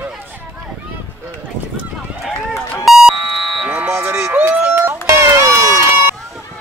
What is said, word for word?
One margarita.